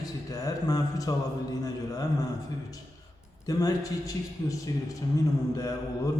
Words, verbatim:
dəyər mənfi üç ala bildiyinə görə mənfi üç. Demək ki, iki x plus y üçün minimum dəyər olur